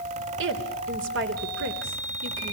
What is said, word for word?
If, in spite of the pricks, you can